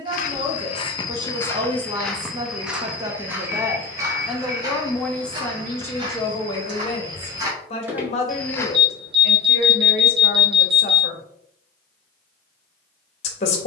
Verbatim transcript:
did not know this, for she was always lying snugly tucked up in her bed, and the warm morning sun usually drove away the winds. But her mother knew it, and feared Mary's garden would suffer. The